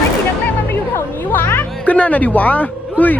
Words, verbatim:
ไอ้สีแดงๆมันมาอยู่แถวนี้วะก็นั่นน่ะดิวะเฮ้ย